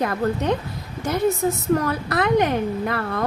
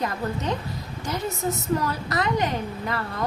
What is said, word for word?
क्या बोलते हैं? There is a small island now.